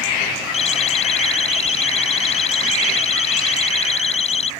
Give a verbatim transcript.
(no speech)